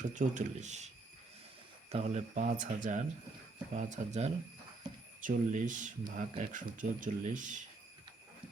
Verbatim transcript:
চৌচল্লিশ, তাহলে পাঁচ হাজার পাঁচ হাজার চল্লিশ ভাগ একশো চৌচল্লিশ